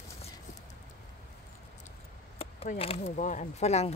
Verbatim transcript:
ก็ยังหูบ่อันฝรั่ง